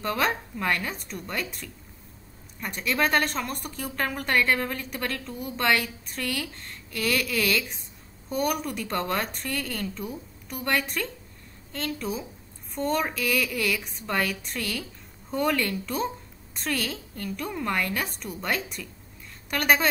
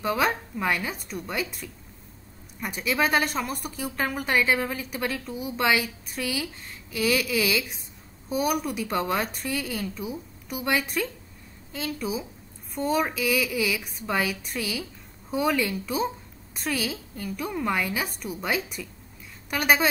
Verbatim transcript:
Power minus two by three. আচ্ছা, এবার তাহলে সমস্ত কিউব টার্মগুলো তাহলে এটা এভাবে লিখতে পারি, two by three A x whole to the power three into two by three into four A x by three whole into three into minus two by three. তাহলে দেখো